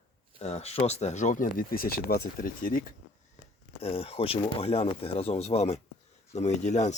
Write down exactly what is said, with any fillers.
шостого жовтня дві тисячі двадцять третій рік. Хочемо оглянути разом з вами на моїй ділянці